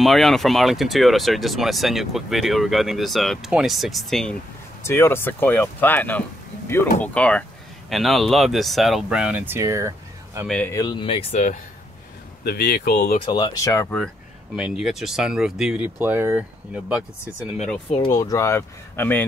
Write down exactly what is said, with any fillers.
Mariano from Arlington Toyota, sir. Just want to send you a quick video regarding this uh, twenty sixteen Toyota Sequoia Platinum. Beautiful car, and I love this saddle brown interior. I mean, it makes the the vehicle looks a lot sharper. I mean, you got your sunroof, D V D player, you know, bucket seats in the middle, four-wheel drive. I mean,